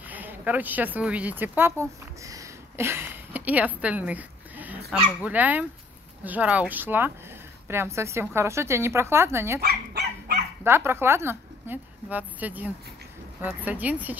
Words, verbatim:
Короче, сейчас вы увидите папу и остальных. А мы гуляем. Жара ушла. Прям совсем хорошо. Тебе не прохладно, нет? Да, прохладно? Нет? двадцать один. двадцать один сейчас.